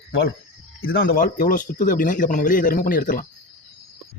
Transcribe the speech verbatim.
வால். இதுதான் அந்த வால் எவ்வளோ சுற்றுது அப்படின்னா இதை நம்ம வெளியே ரிமூவ் பண்ணி எடுத்துடலாம்.